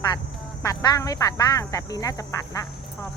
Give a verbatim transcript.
ปัดปัดบ้างไม่ปัดบ้างแต่ปีหน้าจะปัดละพอ